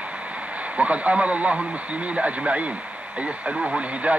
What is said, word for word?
وقد أمر الله المسلمين أجمعين أن يسألوه الهداية